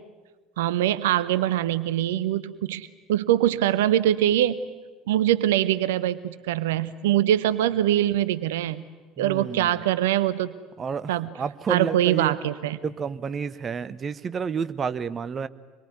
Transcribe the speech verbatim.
हमें आगे बढ़ाने के लिए यूथ कुछ, उसको कुछ करना भी तो चाहिए। मुझे तो नहीं दिख रहा है भाई कुछ कर रहा है, मुझे सब बस रील में दिख रहे हैं, और वो क्या हम्म। कर रहे हैं वो तो और सब आपको नहीं हर लगता कोई ये वाकिफ है। जो कंपनीज है जिसकी तरफ यूथ भाग रही है, मान लो